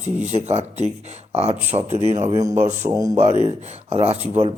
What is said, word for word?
তিরিশে কার্তিক, আজ সতেরোই নভেম্বর সোমবারের রাশিফল